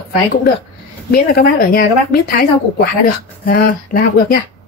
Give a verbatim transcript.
váy cũng được, miễn là các bác ở nhà các bác biết thái rau củ quả là được, à, là học được nha.